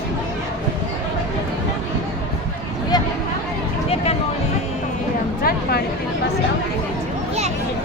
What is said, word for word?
એક નો ઓલી આમ ઝાડ પાણી પીને પાસે આવતી રહી છે.